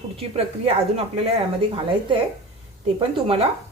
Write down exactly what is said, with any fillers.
पुढची प्रक्रिया अजून आपल्याला यामध्ये घालायचं आहे, ते पण तुम्हाला